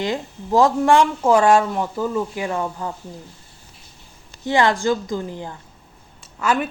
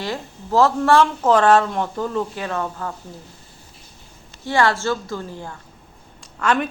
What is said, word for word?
বদনাম করার মতো লোকের অভাব নেই। কি আজব দুনিয়া। আমি